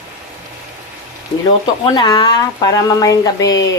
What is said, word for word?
Niluto ko na para mamayang gabi